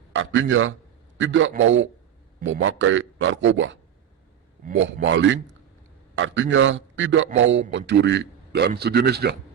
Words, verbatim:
Artinya tidak mau memakai narkoba. Moh maling artinya tidak mau mencuri dan sejenisnya.